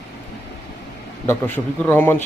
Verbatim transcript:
doctor Shafiqur Rahman